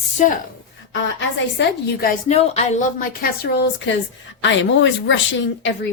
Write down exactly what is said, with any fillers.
So, uh, as I said, you guys know I love my casseroles because I am always rushing every